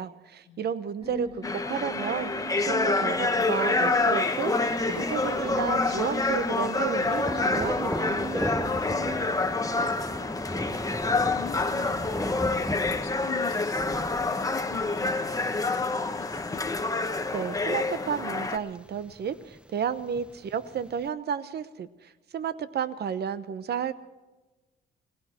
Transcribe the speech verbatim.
이런 문제를 극복하려면 Esa es la piña del 어, Real Valladolid. 넷플릭스, cuarenta y cinco 유튜브 minutos para 등등에서 soñar con darle la 구독하기를 vuelta a esto porque el entrenador es siempre la cosa que intentar hacer al fútbol y que le cambie el descanso a Alex Medullán se ha ayudado el gol del centro. 네, 스마트팜 현장 인턴십, 대학 및 지역센터 현장 실습, 스마트팜 관련 봉사 활